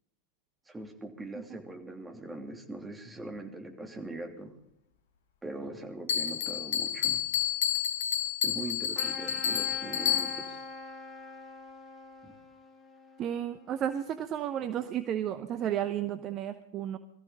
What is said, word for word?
sus pupilas se vuelven más grandes. No sé si solamente le pasa a mi gato, pero es algo que he notado mucho. Es muy interesante, los gatos son muy bonitos. Sí, o sea, sí sé que son muy bonitos y te digo, o sea, sería lindo tener uno.